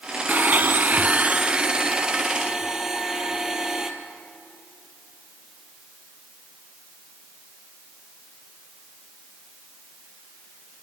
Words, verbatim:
(no speech)